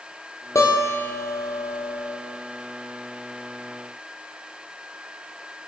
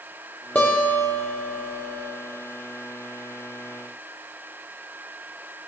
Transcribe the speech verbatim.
(no speech)